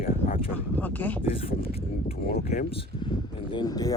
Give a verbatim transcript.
Yeah, actually. Okay. This is from tomorrow camps, and then day